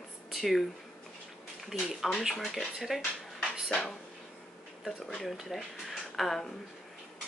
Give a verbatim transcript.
to the Amish market today, so that's what we're doing today. Um,